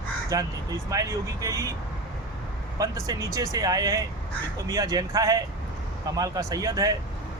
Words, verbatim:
जानते हैं। तो इस्माइल योगी के ही पंथ से नीचे से आए हैं। एक तो मियाँ जैन खा है, कमाल का सैयद है,